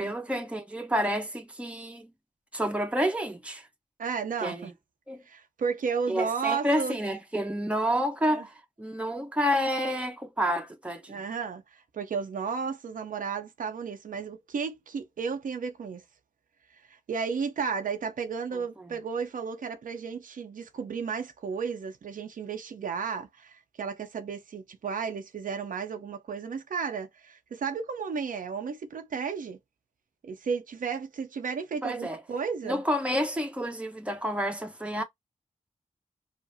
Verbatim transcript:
Pelo que eu entendi, parece que sobrou pra gente. É, não. Gente... Porque o e nosso... é sempre assim, né? Porque nunca, nunca é culpado, tadinho. Aham. Porque os nossos namorados estavam nisso. Mas o que que eu tenho a ver com isso? E aí tá, daí tá pegando, uhum. pegou e falou que era pra gente descobrir mais coisas, pra gente investigar, que ela quer saber se, tipo, ah, eles fizeram mais alguma coisa. Mas, cara, você sabe como o homem é? O homem se protege. E se, tiver, se tiverem feito pois alguma é. coisa... No começo, inclusive, da conversa, eu falei, ah,